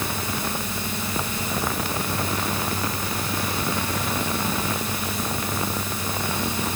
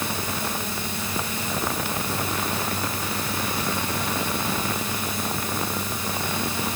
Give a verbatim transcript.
(no speech)